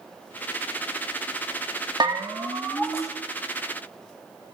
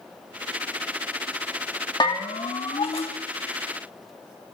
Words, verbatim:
(no speech)